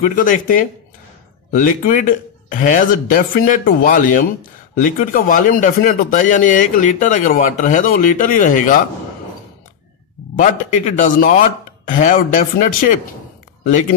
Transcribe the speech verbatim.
Liquid को देखते हैं। Liquid has definite volume, liquid का वॉल्यूम डेफिनेट होता है, यानी एक लीटर अगर वाटर है तो वो लीटर ही रहेगा। But it does not have definite shape, लेकिन